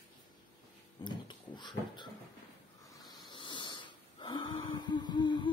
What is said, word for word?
Вот кушает.